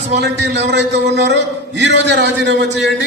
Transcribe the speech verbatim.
వాలంటీర్లు ఎవరైతే ఉన్నారో ఈ రోజే రాజీనామా చేయండి.